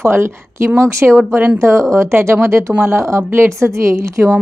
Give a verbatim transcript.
fall की मग शेवटपर्यंत त्याच्यामध्ये तुम्हाला प्लेट्सच येईल किंवा